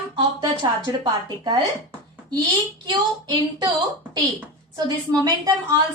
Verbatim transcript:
of the charged particle E Q into T. So this momentum also